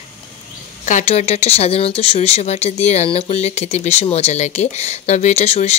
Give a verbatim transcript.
কাটোয়ার ডাঁটা সাধারণত সরিষা বাটা দিয়ে রান্না করলে খেতে বেশি মজা লাগে, তবে এটা সরিষা